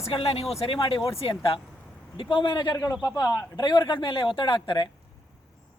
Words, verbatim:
ಬಸ್ಗಳನ್ನ ನೀವು ಸರಿ ಮಾಡಿ ಓಡಿಸಿ ಅಂತ. ಡಿಪೋ ಮ್ಯಾನೇಜರ್ಗಳು ಪಾಪ ಡ್ರೈವರ್ಗಳ ಮೇಲೆ ಒತ್ತಡ ಹಾಕ್ತಾರೆ.